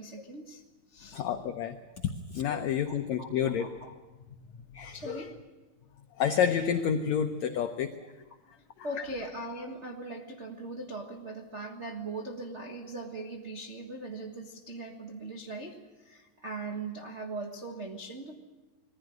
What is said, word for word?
Seconds. Okay. Now you can conclude it. Sorry. I said you can conclude the topic. Okay, I am. I would like to conclude the topic by the fact that both of the lives are very appreciable, whether it's the city life or the village life. And I have also mentioned